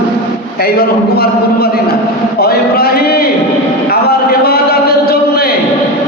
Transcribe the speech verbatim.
এইবার তোমার কুরবানি না, ও ইব্রাহিম আমার ইবাদতের জন্য